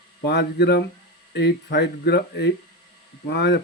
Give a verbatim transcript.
পাঁচ গ্রাম eight five gram eight পাঁচ